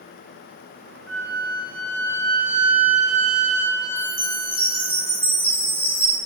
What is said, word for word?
(no speech)